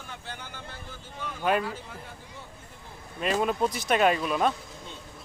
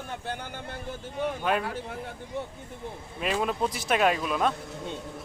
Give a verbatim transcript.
ভাই মেহগুনে পঁচিশ টাকা এগুলো না?